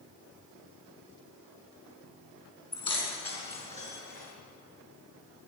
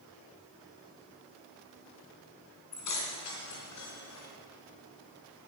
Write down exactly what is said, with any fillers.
(no speech)